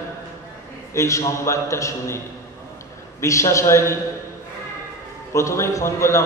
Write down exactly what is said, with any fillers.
এই সংবাদটা শুনে বিশ্বাস হয়নি। প্রথমেই ফোন করলাম